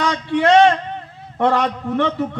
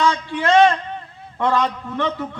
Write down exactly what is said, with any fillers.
किए और आज पुनः दुख